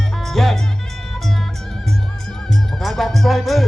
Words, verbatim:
แยกประกาศบอกปล่อยมือ